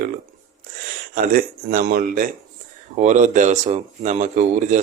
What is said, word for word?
അത് നമ്മളുടെ ഓരോ ദിവസവും നമുക്ക് ഊർജ്ജ